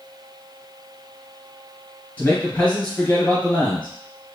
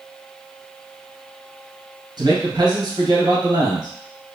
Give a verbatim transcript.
To make the peasants forget about the land.